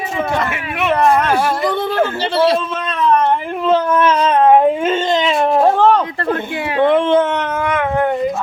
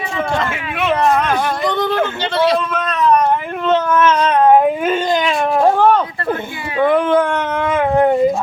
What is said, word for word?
ভাই ভাই